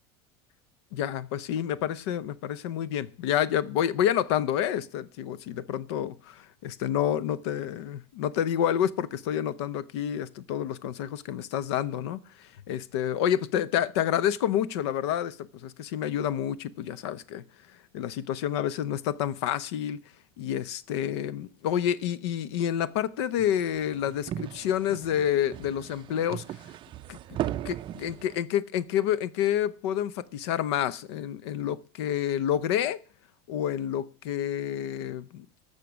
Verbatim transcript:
Ya, pues sí, me parece, me parece muy bien. Ya, ya voy, voy anotando, ¿eh? Este, digo, si de pronto este, no, no te, no te digo algo es porque estoy anotando aquí este, todos los consejos que me estás dando, ¿no? Este, oye, pues te, te, te agradezco mucho, la verdad, este, pues es que sí me ayuda mucho y pues ya sabes que la situación a veces no está tan fácil. Y este, oye, y, y, y en la parte de las descripciones de, de los empleos, ¿qué- en qué, en qué- en qué- en qué puedo enfatizar más? ¿En, en lo que logré o en lo que